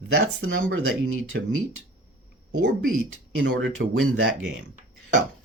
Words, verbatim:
That's the number that you need to meet or beat in order to win that game. So